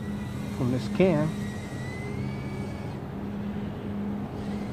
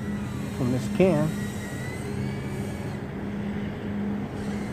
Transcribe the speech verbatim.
from this cam.